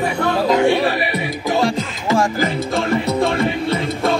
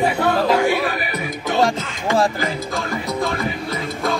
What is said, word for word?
Cuatro, cuatro.